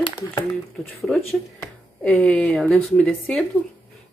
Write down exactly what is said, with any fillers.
de tutti-frutti, é, lenço umedecido,